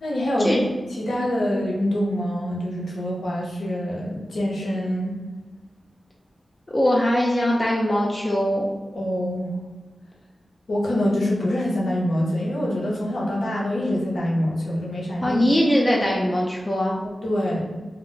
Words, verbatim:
那你还有这其他的运动吗？就是除了滑雪、健身。我还想打羽毛球。哦，我可能就是不是很想打羽毛球，因为我觉得从小到大都一直在打羽毛球，就没啥意哦，你思。一直在打羽毛球啊？对，